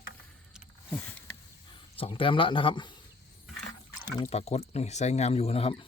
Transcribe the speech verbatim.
สองแต้มละนะครับนี่ปรากฏนี่ไซส์งามอยู่นะครับ